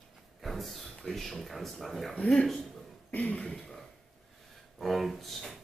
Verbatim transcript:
ganz frisch und ganz lange abgeschlossen werden, unkündbar. Und